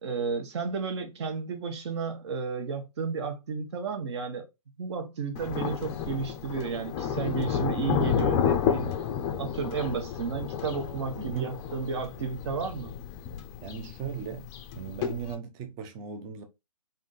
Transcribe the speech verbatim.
Eee, sen de böyle kendi başına, eee, yaptığın bir aktivite var mı? Yani, "Bu aktivite beni çok geliştiriyor, yani kişisel gelişime iyi geliyor." dediğin, atıyorum en basitinden kitap okumak gibi yaptığın bir aktivite var mı? Yani şöyle, hani, ben genelde tek başıma olduğum za